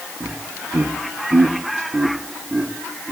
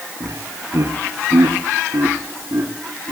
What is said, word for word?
(no speech)